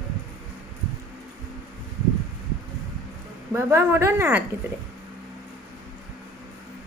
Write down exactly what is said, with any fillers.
Baba mau donat gitu deh.